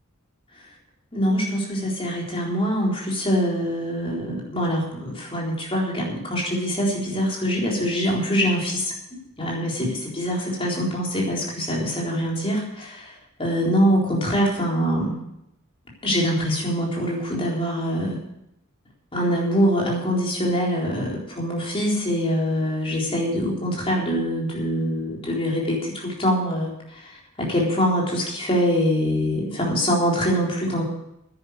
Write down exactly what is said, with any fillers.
Non, je pense que ça s'est arrêté à moi. En plus, heu, bon alors, f ouais, mais tu vois, regarde, quand je te dis ça, c'est bizarre ce que je dis parce que j'ai en plus, j'ai un fils. Heu, mais c'est c'est bizarre cette façon de penser parce que ça ça veut rien dire. Heu, non, au contraire, enfin, j'ai l'impression, moi, pour le coup, d'avoir, heu, un amour inconditionnel, heu, pour mon fils et heu, j'essaye de au contraire de de de lui répéter tout le temps, heu, à quel point tout ce qu'il fait est enfin, sans rentrer non plus dans